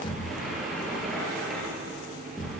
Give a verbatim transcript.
(no speech)